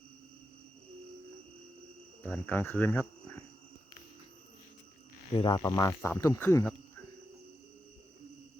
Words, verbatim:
ตอนกลางคืนครับเวลาประมาณสามทุ่มครึ่งครับ